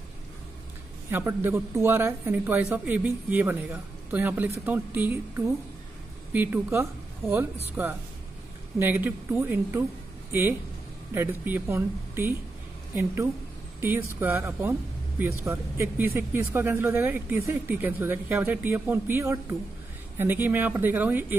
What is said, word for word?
यहाँ पर देखो टू आ रहा है यानी ट्वाइस ऑफ ए बी, ये बनेगा। तो यहाँ पर लिख सकता हूँ टी टू पी टू का whole square, negative two into A date is P upon T into T square upon P square. एक पी से एक पी स्क्वायर कैंसिल हो जाएगा, एक टी से एक टी कैंसिल हो जाएगा, क्या बचेगा टी अपॉन पी और टू। यानी कि मैं यहाँ पर देख रहा हूँ ये